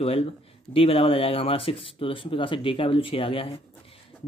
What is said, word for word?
Twelve. D बराबर आ जाएगा हमारा सिक्स, तो इस प्रकार से डी का वैल्यू छः आ गया है।